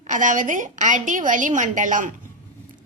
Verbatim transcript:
அதாவது அடி வளிமண்டலம்.